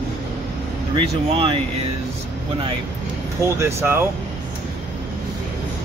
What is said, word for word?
The reason why is when I pull this out,